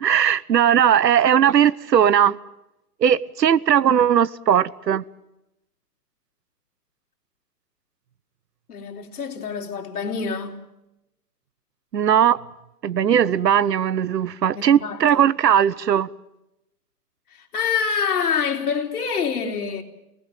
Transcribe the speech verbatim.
No, no, è, è una persona e c'entra con uno sport. Una persona ci trova lo sport, bagnino? No, il bagnino si bagna quando si tuffa. Che C'entra faccio? col calcio. Ah, il portiere!